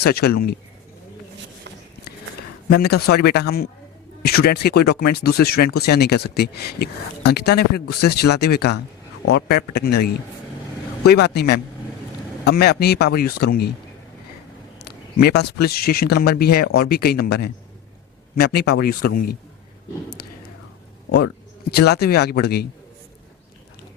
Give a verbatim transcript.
Search कर लूँगी। Ma'am ने कहा सॉरी बेटा, हम स्टूडेंट्स के कोई डॉक्यूमेंट्स दूसरे स्टूडेंट को शेयर नहीं कर सकती। अंकिता ने फिर गुस्से से चिल्लाते हुए कहा और पैर पटकने लगी। कोई बात नहीं मैम, अब मैं अपनी ही पावर यूज़ करूँगी। मेरे पास पुलिस स्टेशन का नंबर भी है और भी कई नंबर हैं, मैं अपनी पावर यूज़ करूँगी। और चिल्लाते हुए आगे बढ़ गई।